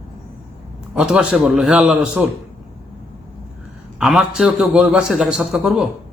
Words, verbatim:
অথবা সে বলল, হে আল্লাহ রাসূল, আমার চেয়েও কেউ গরিব আছে যাকে সদকা করব?